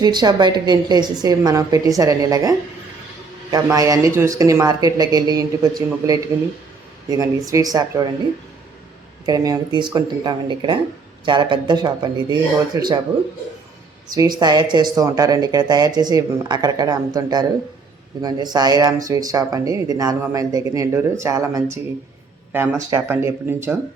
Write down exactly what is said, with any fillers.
Sweet shop బయట టెంట్లు వేసేసి మనం పెట్టేశారండి ఇలాగా. ఇంకా మా అన్నీ చూసుకుని మార్కెట్లోకి వెళ్ళి ఇంటికి వచ్చి ముగ్గులు పెట్టుకుని ఇదిగోండి స్వీట్ షాప్ చూడండి. ఇక్కడ మేము తీసుకొని తింటామండి. ఇక్కడ చాలా పెద్ద షాప్ అండి, ఇది హోల్సేల్ షాపు. స్వీట్స్ తయారు చేస్తూ ఉంటారండి, ఇక్కడ తయారు చేసి అక్కడక్కడ అమ్ముతుంటారు. ఇదిగోండి సాయిరామ్ స్వీట్ షాప్ అండి, ఇది నాలుగో మైల్ దగ్గర నెల్లూరు. చాలా మంచి ఫేమస్ షాప్ అండి ఎప్పటి నుంచో.